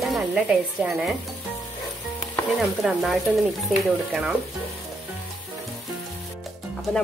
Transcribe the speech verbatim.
നല്ല ടേസ്റ്റ് ആണ്. ഇനി നമുക്ക് നന്നായിട്ടൊന്ന് മിക്സ് ചെയ്ത് കൊടുക്കണം. അപ്പൊ